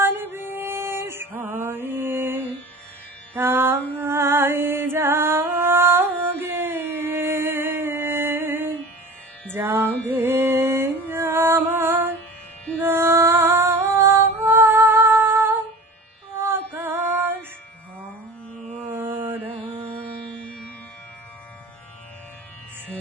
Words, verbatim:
বিষয়ে তাই জাগে জাগে আমার আকাশ ভরা।